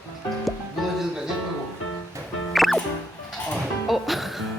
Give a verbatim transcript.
무너지는 거지? 어.